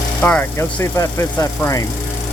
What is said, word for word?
All right, go see if that fits that frame.